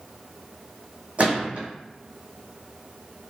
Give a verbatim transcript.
(no speech)